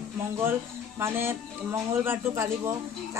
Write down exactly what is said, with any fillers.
মংগল মানে মংগলবাৰটো পালিব